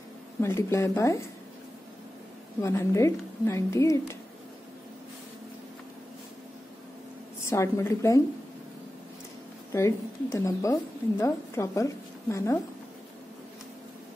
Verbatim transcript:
multiply by one hundred ninety-eight. Start multiplying. Write the number in the proper manner.